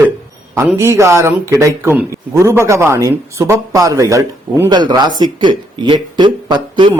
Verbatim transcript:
அங்கீகாரம் கிடைக்கும். குரு பகவானின் சுப பார்வைகள் உங்கள் ராசிக்கு எட்டு, பத்து